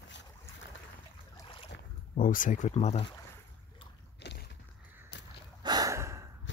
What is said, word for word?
Oh, Sacred Mother.